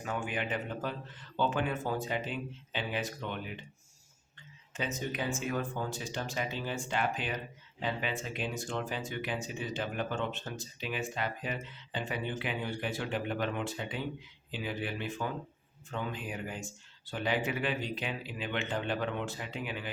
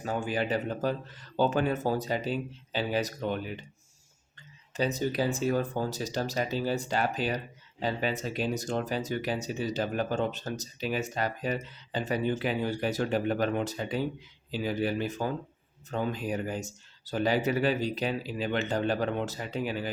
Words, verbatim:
Now we are developer. Open your phone setting and guys scroll it. Friends, you can see your phone system setting, guys, tap here, and friends again scroll. Friends, you can see this developer option setting, guys, tap here, and then you can use guys your developer mode setting in your Realme phone from here, guys. So like that guys, we can enable developer mode setting, and guys